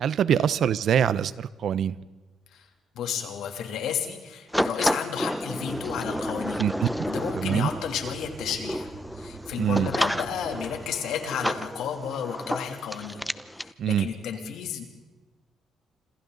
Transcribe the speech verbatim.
هل ده بيأثّر إزاي على إصدار القوانين؟ بُص، هو في الرئاسي الرئيس عنده حق الفيتو على القوانين، اهم، وده ممكن تمام، يعطّل شوية التشريع. في إمم، البرلمان بقى بيركّز ساعتها على الرقابة واقتراح القوانين، لكن إمم. التنفيذ